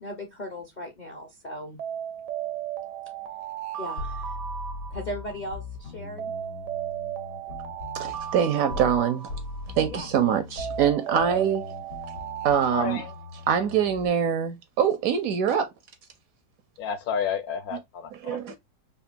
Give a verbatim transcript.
no big hurdles right now. So, yeah. Has everybody else shared? They have, darling. Thank you so much. And I, um, right. I'm getting there. Oh, Andy, you're up. Yeah, sorry, I, I had. Hold on.